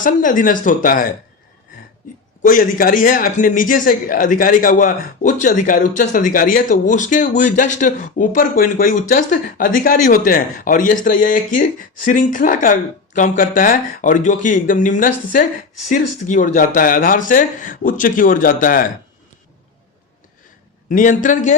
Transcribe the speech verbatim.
शासन अधीनस्थ होता है। कोई अधिकारी है, अपने नीचे से अधिकारी का हुआ उच्च अधिकारी, उच्चस्थ अधिकारी है, तो उसके वो जस्ट ऊपर कोई न कोई उच्चस्थ अधिकारी होते हैं। और इस तरह यह एक श्रृंखला का काम करता है, और जो कि एकदम निम्नस्थ से शीर्ष की ओर जाता है, आधार से उच्च की ओर जाता है। नियंत्रण के